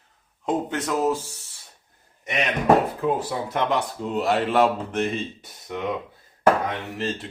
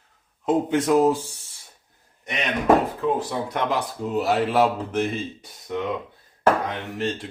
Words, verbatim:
hopi sauce, and of course some Tabasco. I love the heat, so I need to